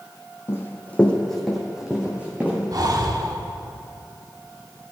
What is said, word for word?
(no speech)